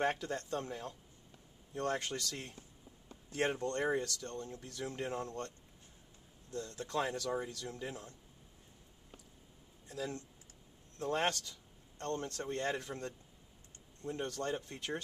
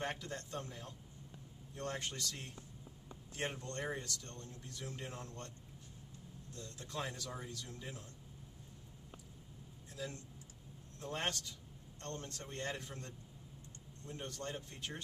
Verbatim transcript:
back to that thumbnail, you'll actually see the editable area still, and you'll be zoomed in on what the, the client is already zoomed in on. And then the last elements that we added from the Windows Light Up features